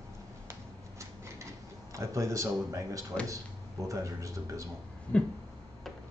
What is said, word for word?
I played this out with Magnus twice. Both times were just abysmal.